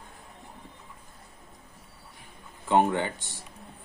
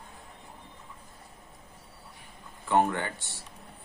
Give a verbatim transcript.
Congrats.